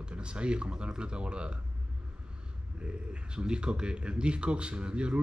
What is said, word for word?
Lo tenés ahí, es como tener plata guardada. Eh, es un disco que en Discogs se vendió el